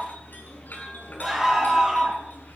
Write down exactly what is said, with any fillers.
(no speech)